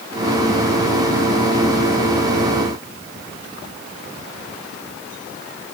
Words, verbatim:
(no speech)